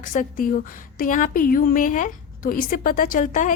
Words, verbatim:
सकती हो। तो यहाँ पे यू में है तो इससे पता चलता है